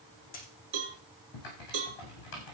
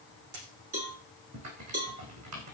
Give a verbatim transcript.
(no speech)